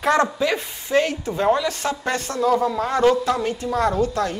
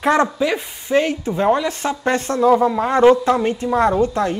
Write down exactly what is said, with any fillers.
Cara, perfeito, velho. Olha essa peça nova marotamente marota aí.